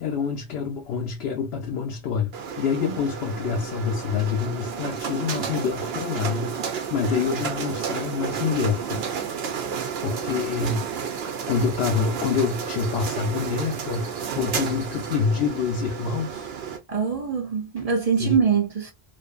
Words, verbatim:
era onde que era, onde que era o patrimônio histórico. E aí depois, com a criação da cidade administrativa, nós mudamos para o lado. Mas aí eu já não estava mais em Ieto. Porque quando eu, tava, quando eu tinha passado em Ieto, foi muito perdido dois irmãos. Oh, meus sentimentos.